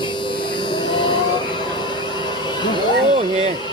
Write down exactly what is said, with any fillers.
โอ้เฮ